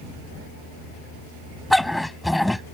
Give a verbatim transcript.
(no speech)